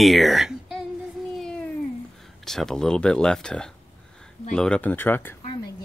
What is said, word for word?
Here. The end is near. Just have a little bit left to like load up in the truck. Armageddon.